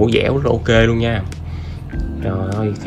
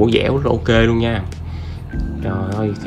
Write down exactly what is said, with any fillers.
Dẻo rất ok luôn nha. Trời ơi.